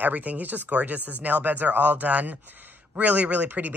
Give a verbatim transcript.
everything. He's just gorgeous. His nail beds are all done. Really, really pretty